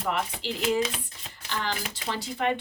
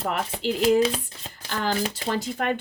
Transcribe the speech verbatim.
box. It is um, twenty-five